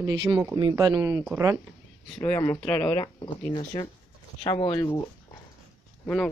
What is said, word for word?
Le hicimos con mi padre un corral. Se lo voy a mostrar ahora a continuación. Ya vuelvo. Bueno.